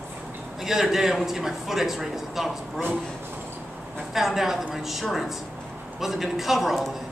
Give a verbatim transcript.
Like the other day, I went to get my foot x-ray because I thought it was broken. And I found out that my insurance wasn't going to cover all of it.